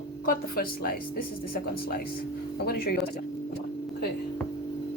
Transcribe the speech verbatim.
cut the first slice. This is the second slice. I'm going to show you what I did. Okay.